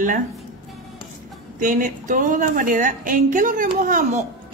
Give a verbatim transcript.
Tiene toda variedad. ¿En qué lo remojamos?